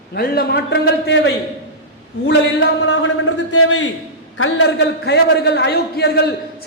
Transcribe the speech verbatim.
நல்ல மாற்றங்கள் தேவை. ஊழல் இல்லாமல் ஆகணும் என்றது தேவை. கள்ளர்கள், கயவர்கள், அயோக்கியர்கள்